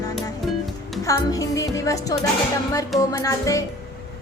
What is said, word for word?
मनाना है। हम हिंदी दिवस चौदह सितंबर को मनाते